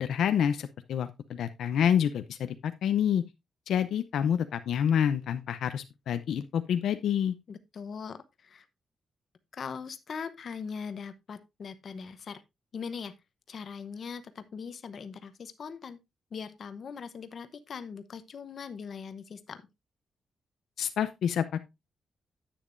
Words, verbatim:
sederhana seperti waktu kedatangan juga bisa dipakai nih. Jadi tamu tetap nyaman tanpa harus berbagi info pribadi. Betul. Kalau staf hanya dapat data dasar, gimana ya caranya tetap bisa berinteraksi spontan biar tamu merasa diperhatikan, bukan cuma dilayani sistem. Staf bisa pakai